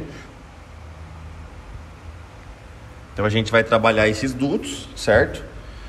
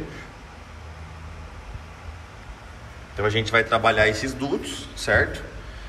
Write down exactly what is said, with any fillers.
Então a gente vai trabalhar esses dutos, certo?